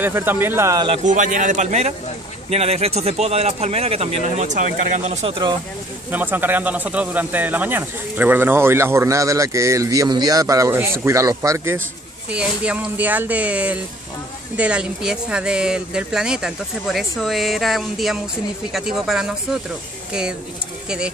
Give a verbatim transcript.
Puedes ver también la, la cuba llena de palmeras, llena de restos de poda de las palmeras que también nos hemos estado encargando nosotros, nos hemos estado encargando nosotros durante la mañana. Recuérdenos hoy la jornada en la que el Día Mundial para cuidar los parques. Sí, el Día Mundial del, de la limpieza del, del planeta, entonces por eso era un día muy significativo para nosotros, que, que de